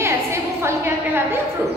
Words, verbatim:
ऐसे वो फल क्या कहलाते हैं? फ्रूट।